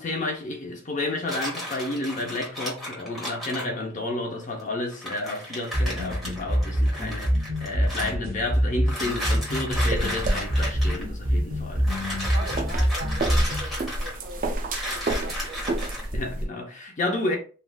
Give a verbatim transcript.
Das Thema, ich, das Problem ist halt einfach bei Ihnen, bei BlackRock und auch generell beim Dollar, dass halt alles äh, auf Fiat-Fälle aufgebaut ist und keine äh, bleibenden Werte dahinter sind. Das dann früher oder später wird es auch gleich stehen, das auf jeden Fall. Ja, genau. Ja, du,